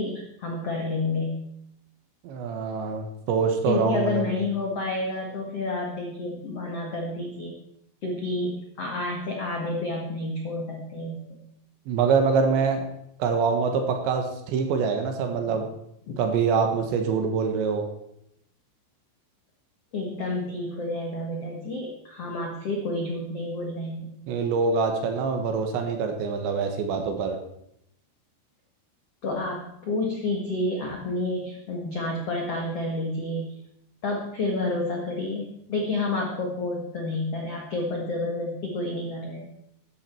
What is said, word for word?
हम कर लेंगे। आ, सोच तो रहा क्योंकि हूँ अगर मैं। नहीं हो पाएगा तो फिर आप देखिए मना कर दीजिए, क्योंकि आ- आज से आधे पे आप नहीं छोड़ सकते उसको। मगर मगर मैं करवाऊंगा तो पक्का ठीक हो जाएगा ना सब, मतलब कभी आप मुझसे झूठ बोल रहे हो। एकदम ठीक हो जाएगा बेटा जी। हम आपसे कोई झूठ नहीं बोल रहे हैं। ये लोग आजकल ना भरोसा नहीं करते, मतलब ऐसी बातों पर। तो आप पूछ लीजिए, अपनी जांच पड़ताल कर लीजिए, तब फिर भरोसा करिए। देखिए हम आपको फोर्स तो नहीं कर रहे, आपके ऊपर जबरदस्ती कोई नहीं कर रहे हैं।